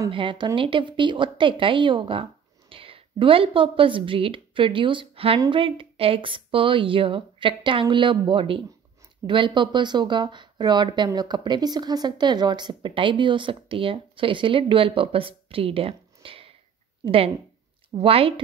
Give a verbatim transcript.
है तो नेटिव भी उतने का ही होगा। Dual purpose breed produce hundred eggs per year, rectangular body. Dual purpose होगा, रॉड पे हम लोग कपड़े भी सुखा सकते हैं, रॉड से पिटाई भी हो सकती है, सो so, इसीलिए डुअल पर्पस ब्रीड है। Then white